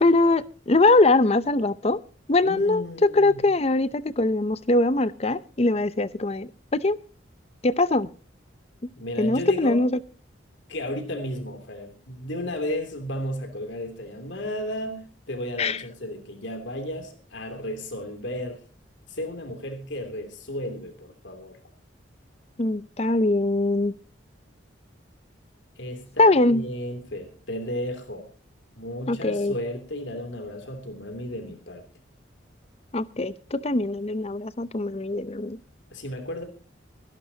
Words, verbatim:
Pero le voy a hablar más al rato. Bueno, no, yo creo Mm, que ahorita que colguemos le voy a marcar y le voy a decir así como de, oye, ¿qué pasó? Mira, Tenemos yo que ponernos digo de... que ahorita mismo, Fer, de una vez vamos a colgar esta llamada, te voy a dar chance de que ya vayas a resolver. Sé una mujer que resuelve, por favor. "Mm, está bien, está Está bien, bien, Fer, te dejo. ok, Mucha suerte y dale un abrazo a tu mami de mi parte. ok. Tú también dale un abrazo a tu mami de mí. Sí, me acuerdo.